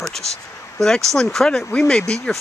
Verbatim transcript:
purchase. With excellent credit, we may beat your